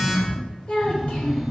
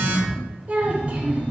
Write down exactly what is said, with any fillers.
Yeah, I can.